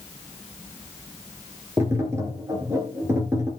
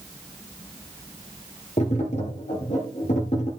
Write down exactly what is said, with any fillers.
(no speech)